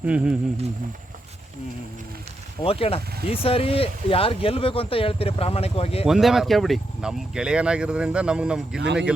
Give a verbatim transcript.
ಹ್ಞೂ ಹ್ಞೂ ಹ್ಞೂ ಹ್ಞೂ ಹ್ಞೂ ಹ್ಞೂ ಓಕೆ ಅಣ್ಣ. ಈ ಸಾರಿ ಯಾರು ಗೆಲ್ಲಬೇಕು ಅಂತ ಹೇಳ್ತೀರಿ ಪ್ರಾಮಾಣಿಕವಾಗಿ? ಒಂದೇ ಮಾತು ಕೇಳ್ಬಿಡಿ. ನಮ್ಮ ಗೆಳೆಯನಾಗಿರೋದ್ರಿಂದ ನಮ್ಗೆ ನಮ್ಮ ಗಿಲ್ಲಿನೇ